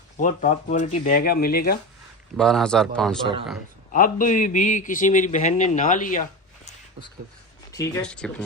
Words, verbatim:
बहुत top quality bag है, मिलेगा बारह हजार पाँच सौ का। अब भी किसी मेरी बहन ने ना लिया उसके ठीक है।